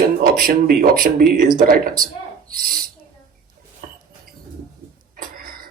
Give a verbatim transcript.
Option B. Option B is the right answer.